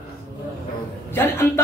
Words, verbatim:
Yani